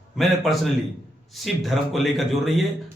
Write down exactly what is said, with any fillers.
मैंने पर्सनली सिख धर्म को लेकर जोड़ रही है